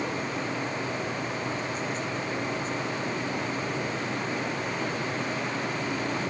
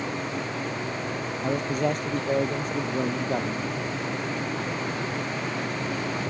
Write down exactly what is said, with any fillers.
I was possessed to be arrogant and brilliant.